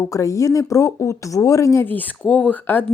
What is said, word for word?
України про утворення військових адміністрацій